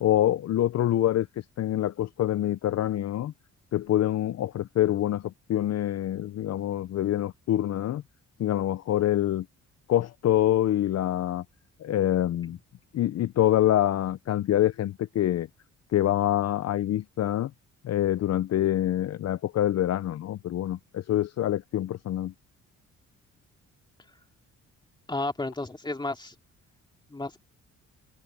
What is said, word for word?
o lo- otros lugares que estén en la costa del Mediterráneo, ¿no? Te pueden ofrecer buenas opciones, digamos, de vida nocturna, y a lo mejor el costo y la eh, y, y toda la cantidad de gente que, que va a Ibiza eh, durante la época del verano, ¿no? Pero bueno, eso es a elección personal. Ah, pero entonces sí es más, más